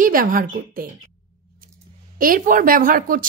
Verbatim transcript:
ব্যবহার করতে। এরপর ব্যবহার করছি